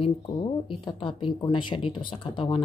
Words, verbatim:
ko, itatapping ko na siya dito sa katawan